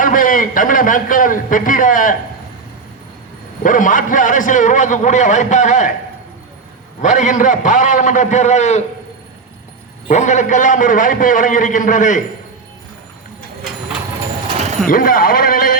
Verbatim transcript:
தமிழக மக்கள் பெற்றிட ஒரு மாற்று அரசியலை உருவாக்கக்கூடிய வாய்ப்பாக வருகின்ற பாராளுமன்ற தேர்தல் உங்களுக்கெல்லாம் ஒரு வாய்ப்பை வழங்கியிருக்கின்றது. இந்த அவல நிலையை